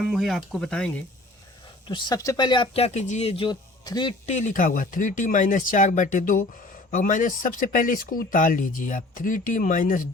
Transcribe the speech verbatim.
हम वही आपको बताएंगे। तो सबसे पहले आप क्या कीजिए, जो थ्री टी लिखा हुआ थ्री टी माइनस चार बटे दो और माइनस सबसे पहले इसको उतार लीजिए आप, थ्री टी माइनस